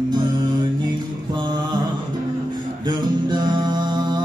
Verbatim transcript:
menyimpan dendam.